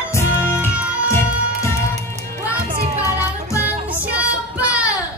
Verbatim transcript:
忘记把狼放下吧。